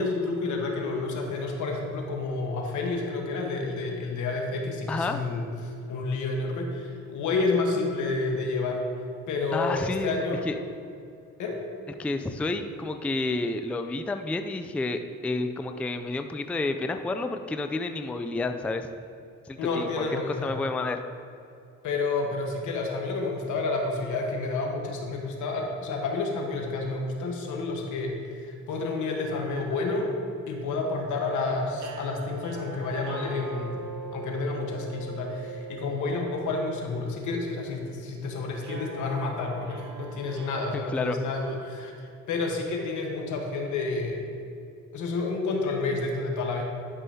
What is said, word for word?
Es un truco y la verdad que no no sé hacer, por ejemplo, como Aphelios creo que era el de el de el de A D C, que sí que es Ajá. un un lío enorme. Wei es más simple de de llevar, Ah, pero este sí, es año que, ¿eh? es que soy como que lo vi también y dije, eh, como que me dio un poquito de pena jugarlo porque no tiene ni movilidad, ¿sabes? Siento No, no que tiene cualquier cosa me puede movilidad. mover. Pero, pero sí que, o sea, a mí lo que me gustaba era la posibilidad que me daba muchas, me gustaba, o sea, para mí los campeones que más me gustan son los que puedo tener un nivel de farmeo bueno y puedo aportar a las, a las teamfights aunque vaya mal en, aunque no tenga muchas kills o tal. Y con Wei no puedo jugar muy seguro. Sí que, o sea, si, si te sobreextiendes te van a matar, porque no tienes nada, o sea, no tienes Claro. nada. Pero sí que tienes mucha opción de, eso es un control base de, esto de toda la vida.